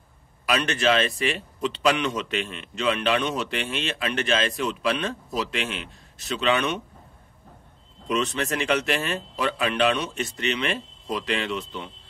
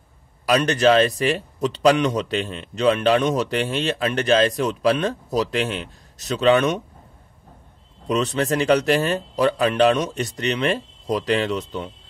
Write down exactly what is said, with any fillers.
अंडजाय से उत्पन्न होते हैं। जो अंडाणु होते हैं ये अंडजाय से उत्पन्न होते हैं। शुक्राणु पुरुष में से निकलते हैं और अंडाणु स्त्री में होते हैं दोस्तों।